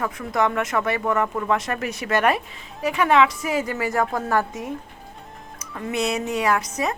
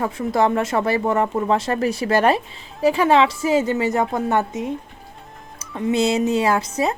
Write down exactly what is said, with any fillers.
সবসময় তো আমরা সবাই বড়াপুর বাসা বেশি বেড়াই, এখানে আসছে এই যে মেজাপন নাতি মেয়ে নিয়ে আসছে।